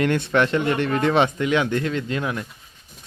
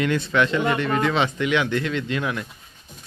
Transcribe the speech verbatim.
ਇਹਨੇ ਸਪੈਸ਼ਲ ਜਿਹੜੀ ਵੀਡੀਓ ਵਾਸਤੇ ਲਿਆਂਦੀ ਸੀ ਵੀਰ ਜੀ ਉਹਨਾਂ ਨੇ।